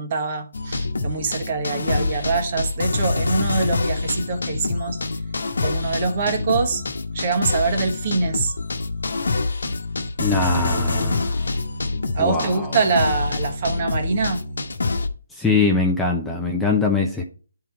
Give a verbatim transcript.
contaba que muy cerca de ahí había rayas. De hecho, en uno de los viajecitos que hicimos con uno de los barcos, llegamos a ver delfines. Nah. ¿A wow. vos te gusta la, la fauna marina? Sí, me encanta, me encanta, me desespera.